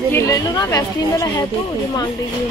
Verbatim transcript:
ये ले लो ना, वैसलीन वाला है तो जो मांग रही है।